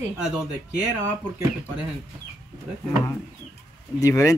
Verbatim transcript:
Sí. A donde quiera, ¿va? Porque te parecen... Ajá. Diferente.